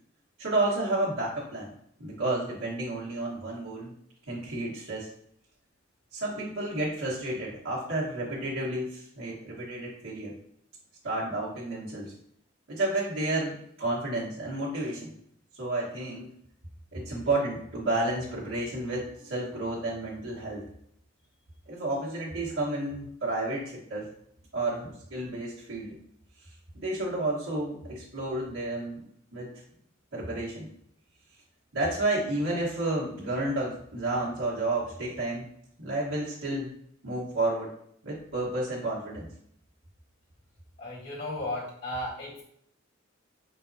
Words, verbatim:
Should also have a backup plan because depending only on one goal can create stress. Some people get frustrated after repetitively fa- repeated failure, start doubting themselves, which affect their confidence and motivation. So I think it's important to balance preparation with self growth and mental health. If opportunities come in private sector or skill based field, they should also explore them with preparation. That's why even if uh, government exams or jobs take time, life will still move forward with purpose and confidence. Uh, you know what? Uh, it's